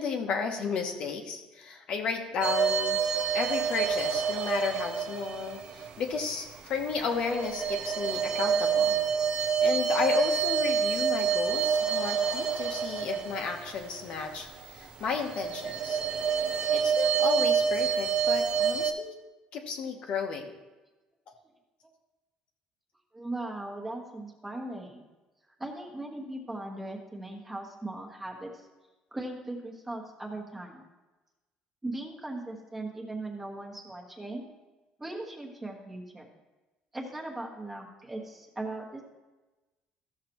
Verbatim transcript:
The embarrassing mistakes, I write down every purchase, no matter how small, because for me, awareness keeps me accountable. And I also review my goals monthly to see if my actions match my intentions. It's not always perfect, but honestly, it keeps me growing. Wow, that's inspiring. I think many people underestimate how small habits create big results over time. Being consistent even when no one's watching really shapes your future. It's not about luck, it's about this.